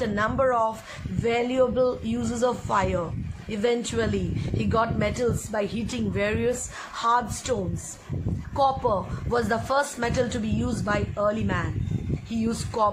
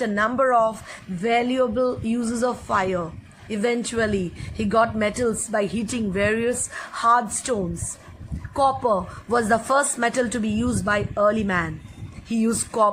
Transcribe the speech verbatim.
a number of valuable uses of fire. Eventually, he got metals by heating various hard stones. Copper was the first metal to be used by early man. He used copper